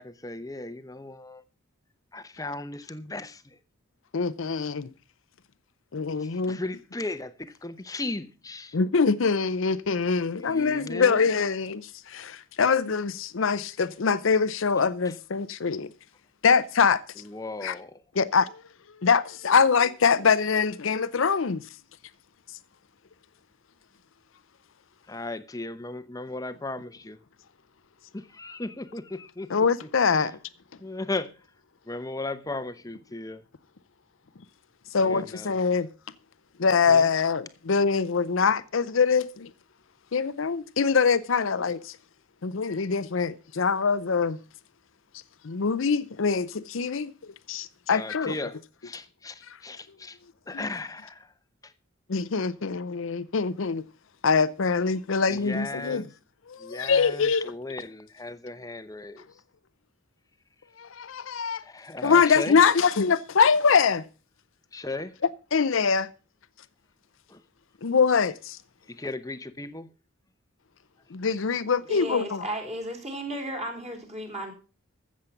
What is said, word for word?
can say, yeah, you know, um, I found this investment. Mm-hmm. Mm-hmm. Pretty big. I think it's gonna be huge. Mm-hmm. I miss yeah. Billions. That was the my the, my favorite show of the century. That topped. Whoa. Yeah, I, that's I like that better than Game of Thrones. All right, Tia. Remember, remember what I promised you. And what's that? Remember what I promised you, Tia. So yeah, what you're saying that Billions was not as good as Game of Thrones, even though they're kind of like completely different genres of movie. I mean, t- T V. I uh, Tia. I apparently feel like you Yaz, Yaz Lynn has her hand raised. Come on, uh, that's Shay? Not nothing to play with. Shay? In there. What? You care to greet your people? To greet with people? Yes, I, as a senior, I'm here to greet my